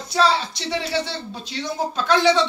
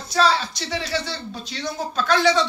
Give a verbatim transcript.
बच्चा अच्छी तरीके से चीजों को पकड़ लेता